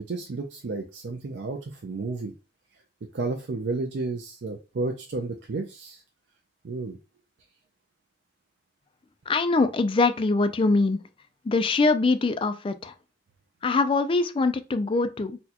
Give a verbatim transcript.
It just looks like something out of a movie. The colorful villages uh, perched on the cliffs. Ooh. I know exactly what you mean. The sheer beauty of it. I have always wanted to go to.